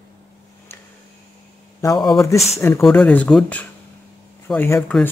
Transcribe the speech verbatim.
Now our this encoder is good, so I have to